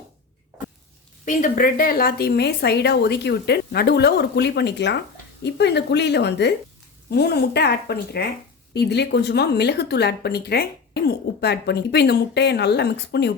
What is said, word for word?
இப்போ இந்த ப்ரெட்டை எல்லாத்தையுமே சைடாக ஒதுக்கி விட்டு நடுவில் ஒரு குழி பண்ணிக்கலாம். இப்போ இந்த குழியில் வந்து மூணு முட்டை ஆட் பண்ணிக்கிறேன். இதிலே கொஞ்சமாக மிளகுத்தூள் ஆட் பண்ணிக்கிறேன், உப்பு ஆட் பண்ணி இப்போ இந்த முட்டையை நல்லா மிக்ஸ் பண்ணி